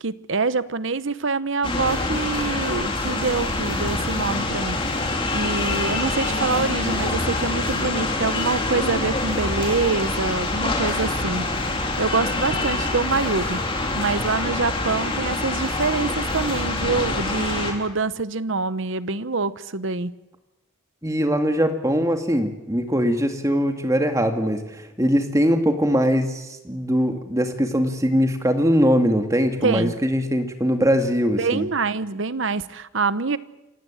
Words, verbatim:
Que é japonês e foi a minha avó que, que deu, que deu esse nome pra mim. E eu não sei te falar a origem, mas eu sei que é muito bonito, tem alguma coisa a ver com beleza, alguma coisa assim. Eu gosto bastante do Mayubi, mas lá no Japão tem essas diferenças também, viu? De mudança de nome, é bem louco isso daí. E lá no Japão, assim, me corrija se eu tiver errado, mas eles têm um pouco mais do, dessa questão do significado do nome, não tem? Tipo, mais do Tem. que a gente tem, tipo, no Brasil, Bem assim. mais, bem mais. A minha